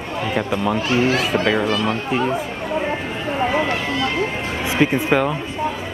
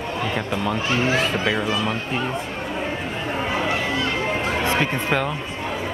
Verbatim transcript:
You got the monkeys, the barrel of monkeys. Speak and spell.